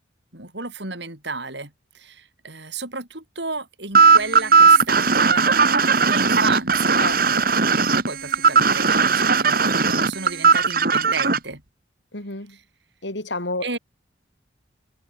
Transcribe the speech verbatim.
Un ruolo fondamentale, ehm, soprattutto in quella che è stata la e poi per tutta la vita sono diventata indipendente. Mh-mh. E diciamo E